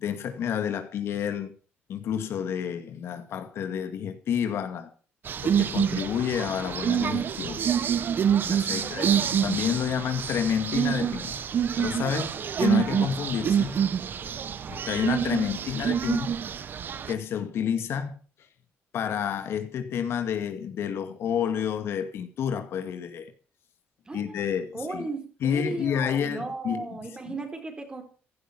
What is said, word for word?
de enfermedad de la piel, incluso de la parte de digestiva, la- que contribuye a la buena digestión. Perfecto. También lo llaman trementina de pino. Pero sabes que no hay que confundirse. Que hay una trementina de pino que se utiliza para este tema de, de los óleos, de pintura, pues, y de, y de, ¡Oh, sí. en Y, y hay, serio! el- y- No, imagínate que te